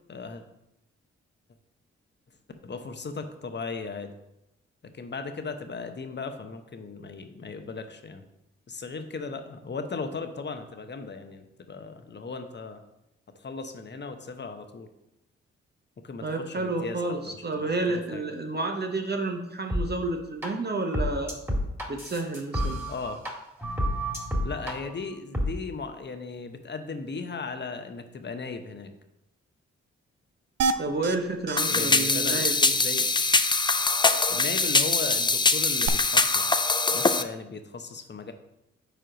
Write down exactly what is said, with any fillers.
آه، تبقى فرصتك طبيعية عادي. لكن بعد كده هتبقى قديم بقى، فممكن ما ي... ما يقبلكش يعني. بس غير كده لا، هو انت لو طالب طبعا هتبقى جامدة يعني، هتبقى اللي هو انت هتخلص من هنا وتسافر على طول. ممكن ما طيب تاخدش حلو الامتياز حتى، خالص. مش طب هي هتحتاج ال- تعمل ال- حاجة. المعادلة دي غير امتحان مزاولة المهنة ولا بتسهل مثلا؟ اه لا، هي دي دي مع... يعني بتقدم بيها على انك تبقى نايب هناك. طب وإيه الفكرة مثلا يعني من الناحية بلد دي؟ زي النايب اللي هو الدكتور اللي بيتخصص، لسه يعني بيتخصص في مجال